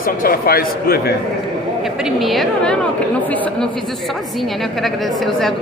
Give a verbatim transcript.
O que a senhora faz do evento? É primeiro, né, não, não, fiz, não fiz isso sozinha, né? Eu quero agradecer o Zé do